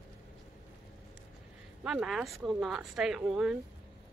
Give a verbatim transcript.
My mask will not stay on.